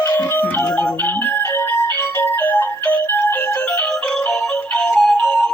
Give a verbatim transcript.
(no speech)